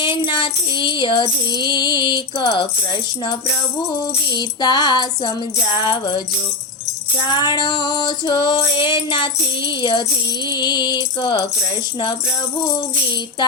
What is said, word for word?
એનાથી અધિક કૃષ્ણ પ્રભુ ગીતા સમજાવજો, જાણો છો એનાથી અધિક કૃષ્ણ પ્રભુ ગીતા